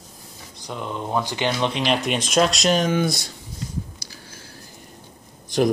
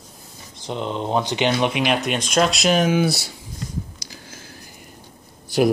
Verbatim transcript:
So once again, looking at the instructions.